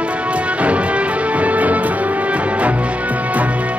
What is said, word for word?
(no speech)